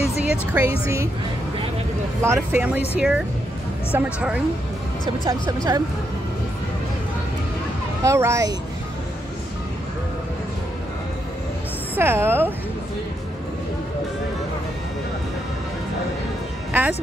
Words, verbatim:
It's crazy. A lot of families here. Summertime. Summertime, summertime. All right. So, as